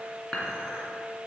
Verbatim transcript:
(no speech)